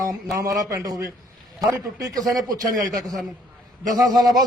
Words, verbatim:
ਨਾਮ ਵਾਲਾ ਪਿੰਡ ਹੋਵੇ, ਸਾਡੀ ਟੁੱਟੀ, ਕਿਸੇ ਨੇ ਪੁੱਛਿਆ ਨਹੀਂ ਅਜੇ ਤੱਕ ਸਾਨੂੰ। ਦਸਾਂ ਸਾਲਾਂ ਬਾਅਦ